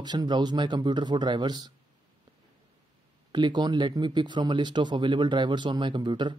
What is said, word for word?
Option browse my computer for drivers. Click on let me pick from a list of available drivers on my computer.